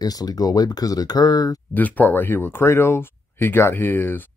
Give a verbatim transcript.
instantly go away because of the curves. This part right here with Kratos, he got his